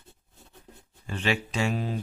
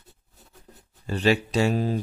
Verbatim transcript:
rectangle